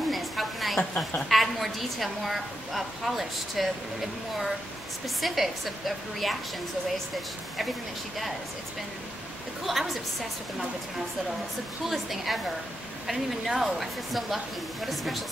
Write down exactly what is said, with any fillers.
this? How can I add more detail, more uh, polish to more specifics of, of her reactions, the ways that she, everything that she does. It's been the cool. I was obsessed with the Muppets when I was little. It's the coolest thing ever. I didn't even know. I feel so lucky. What a special